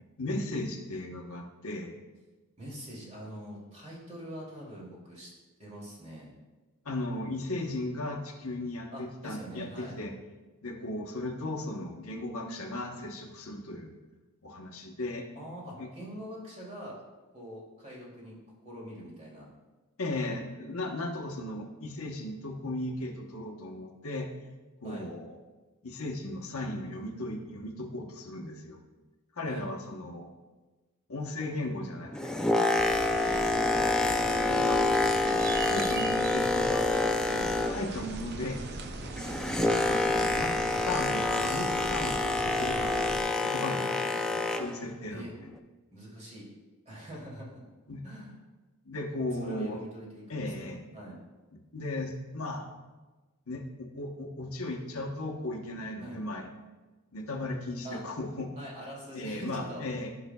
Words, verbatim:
メッセージって映画があって、メッセージ、あの、タイトルは多分僕知ってますね。あの、異星人が地球にやってきあ、ですた、よね。やってきはい。て、で、こう、それとその言語学者が接触するというお話で、あーあ、え言語学者が、こう、解読に試みるみたいな。えーな、なんとかその異星人とコミュニケートを取ろうと思って、はい。こう、異星人のサインを読み解い、読み解こうとするんですよ。彼はい。らはその、音声言語じゃないですか。書いたもので、ターンを、紙のターンを配る、そういう設定なのえ、で。難しい。で、それを読みこう、解いていくんですね。はい。ええで、まあ、ね、お、お、おオチを言っちゃうと、こういけないので、はい。まあ、ネタバレ禁止で、あ、こう、はい、あらすじ、えーちょっまあ、と。えー